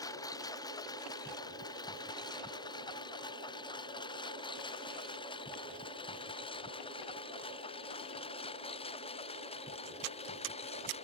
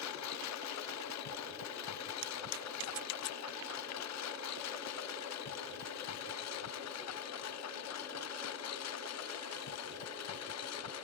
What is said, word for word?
(no speech)